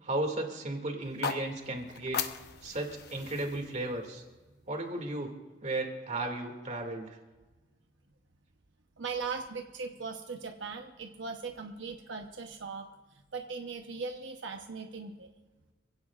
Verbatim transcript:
How such simple ingredients can create such incredible flavors. What about you? Where have you traveled? My last big trip was to Japan. It was a complete culture shock, but in a really fascinating way.